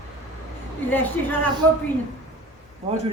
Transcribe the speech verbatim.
Il a acheté ça à la copine. Oh, je